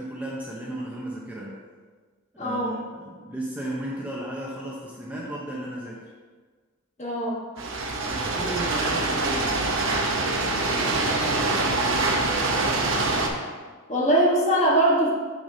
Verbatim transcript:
كلها مسلمه من غير ما اذاكرها. اه لسه يومين كده ولا حاجه اخلص تسليمات وابدا ان انا اذاكر. اه والله بص انا برضو